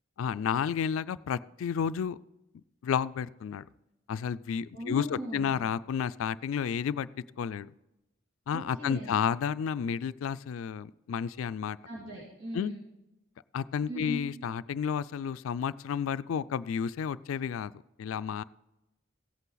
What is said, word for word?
ఆ! నాలుగేళ్లగా ప్రతిరోజు వ్లాగ్ పెడుతున్నాడు. అసలు వి వ్యూస్ ఓహ్! వచ్చినా రాకున్నా స్టార్టింగ్‌లో ఏది పట్టించుకోలేడు. ఆ! ఓకే. అతను సాధారణ మిడిల్ క్లాస్ మనిషి అన్నమాట. అబ్బాయి. హ్మ్. హ్మ్. అతనికి హుహు. స్టార్టింగ్‌లో అసలు సంవత్సరం వరకు ఒక వ్యూసే వచ్చేవి గాదు. ఇలా మా